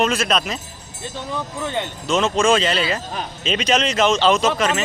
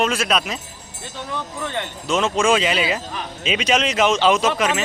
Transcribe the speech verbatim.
Problem से दांत में ये दोनों पूरे हो जाए दोनों पूरे हो जाए क्या? हाँ। ये भी चालू है आउट ऑफ कर में